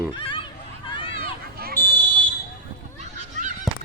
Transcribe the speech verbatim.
Hmm.